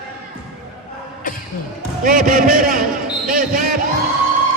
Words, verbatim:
Oh, Palmeiras, quem sabe?